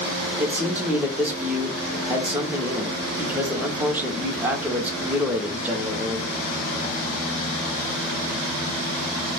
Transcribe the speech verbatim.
It seemed to me that this view had something in it, because the unfortunate youth afterwards mutilated General Aaron.